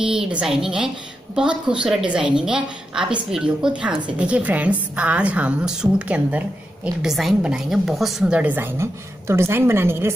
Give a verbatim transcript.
की डिजाइनिंग है, बहुत खूबसूरत डिजाइनिंग है। आप इस वीडियो को ध्यान से देखिए फ्रेंड्स, आज हम सूट के अंदर एक डिजाइन बनाएंगे, बहुत सुंदर डिजाइन है। तो डिजाइन बनाने के लिए